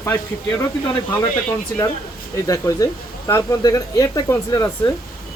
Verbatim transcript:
Five fifty, এটাও কিন্তু অনেক ভালো একটা কনসিলার। এই দেখো এই যে, তারপর দেখেন একটা কনসিলার আছে